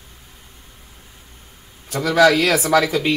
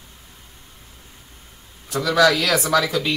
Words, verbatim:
Something about, yeah, somebody could be